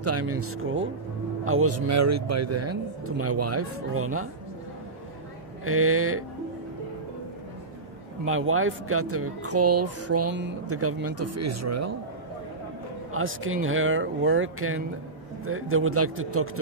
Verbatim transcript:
time in school. I was married by then to my wife, Rona. Uh, my wife got a call from the government of Israel asking her where can they, they would like to talk to